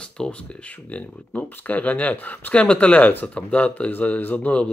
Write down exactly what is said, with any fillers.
Ростовская еще где-нибудь. Ну, пускай гоняют, пускай мотыляются там, да, из, из одной области.